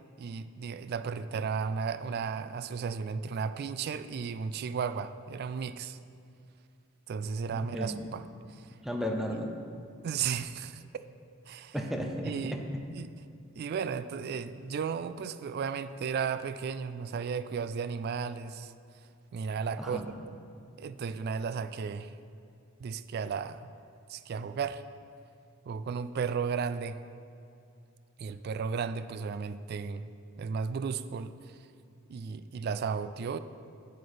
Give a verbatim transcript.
y di- la perrita era una, una asociación entre una pincher y un chihuahua, era un mix, entonces era Ok. mera sopa. San Bernardo. Sí. Y, y, y bueno, ento- eh, yo pues obviamente era pequeño, no sabía de cuidados de animales, ni nada de la cosa. Ajá. Entonces yo una vez la saqué, dizque a la, dizque a jugar. Jugó con un perro grande y el perro grande pues obviamente es más brusco y, y la saboteó